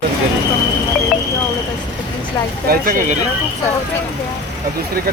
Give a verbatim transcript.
दुसरीकडे